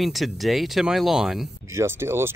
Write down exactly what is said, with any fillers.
Today to my lawn, just to illustrate